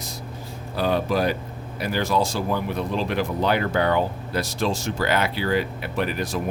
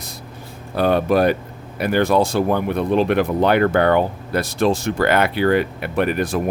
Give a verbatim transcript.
uh, but and there's also one with a little bit of a lighter barrel that's still super accurate, but it is a